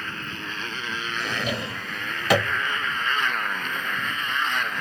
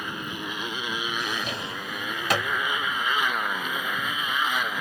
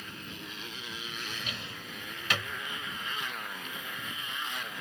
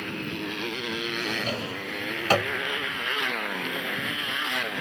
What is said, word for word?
(no speech)